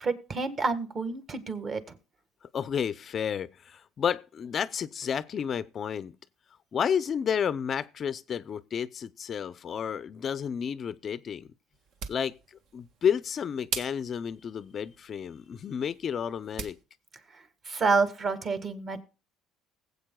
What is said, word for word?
pretend I'm going to do it. Okay, fair. But that's exactly my point. Why isn't there a mattress that rotates itself or doesn't need rotating? Like, build some mechanism into the bed frame, make it automatic. Self rotating